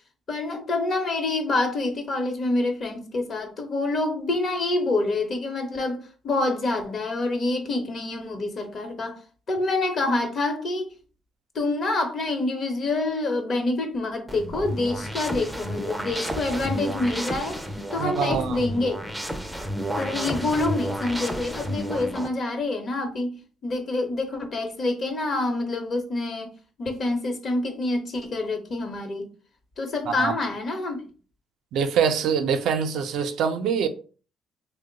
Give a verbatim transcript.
पर ना तब ना मेरी बात हुई थी कॉलेज में मेरे फ्रेंड्स के साथ, तो वो लोग भी ना यही बोल रहे थे कि मतलब बहुत ज़्यादा है और ये ठीक नहीं है मोदी सरकार का। तब मैंने कहा था कि तुम ना अपना इंडिविजुअल बेनिफिट मत देखो, देश का देखो, मतलब देश को एडवांटेज मिल रहा है तो हम टैक्स हाँ देंगे। पर ये वो लोग नहीं समझे थे। अब देखो ये समझ आ रही है ना अभी। देख देखो टैक्स लेके ना मतलब उसने डिफेंस सिस्टम कितनी अच्छी कर रखी हमारी, तो सब हाँ। काम आया ना हमें। डिफेंस डिफेंस सिस्टम भी